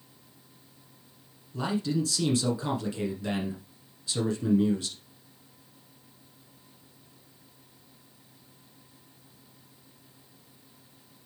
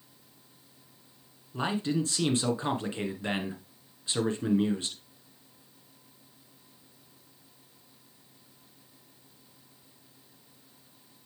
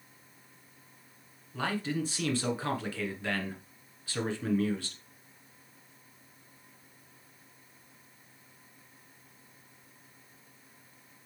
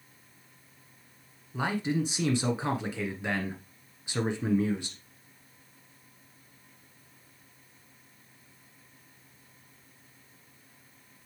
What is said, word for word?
Life didn't seem so complicated then, Sir Richmond mused.